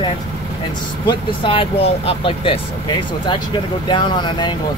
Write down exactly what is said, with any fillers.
and split the sidewall up like this, okay? So it's actually gonna go down on an angle.